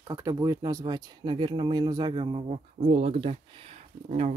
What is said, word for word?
как-то будет назвать. Наверное, мы и назовем его Вологда.